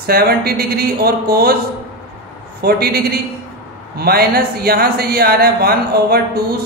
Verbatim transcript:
seventy degree और कोस forty degree, minus यहाँ से ये आ रहा है वन ओवर टू